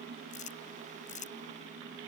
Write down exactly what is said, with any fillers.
(no speech)